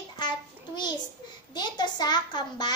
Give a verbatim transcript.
at twist dito sa kambal.